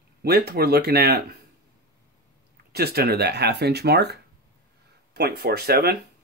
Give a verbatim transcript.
Width, we're looking at just under that half inch mark, zero point four seven.